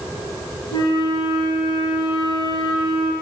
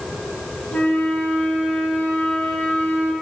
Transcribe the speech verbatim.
(no speech)